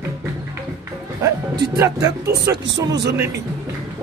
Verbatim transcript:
Hein? Tu traites tous ceux qui sont nos ennemis.